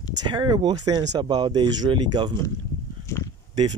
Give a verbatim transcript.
terrible things about the Israeli government. They've